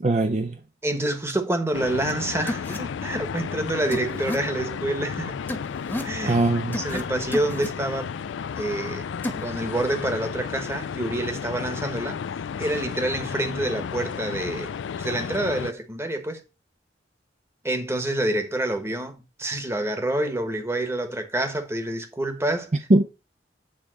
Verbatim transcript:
Ah, ya, ya. Entonces justo cuando la lanza, va entrando la directora a la escuela. Ah. Entonces en el pasillo donde estaba eh, con el borde para la otra casa, que Uriel estaba lanzándola, era literal enfrente de la puerta de, de la entrada de la secundaria, pues. Entonces la directora lo vio, lo agarró y lo obligó a ir a la otra casa a pedirle disculpas.